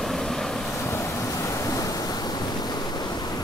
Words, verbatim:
(no speech)